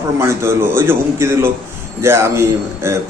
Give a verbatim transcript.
প্রমাণিত হলো, ওই যে হুমকি দিল যে আমি